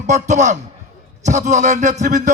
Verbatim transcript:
বর্তমান ছাত্রদলের নেতৃবৃন্দ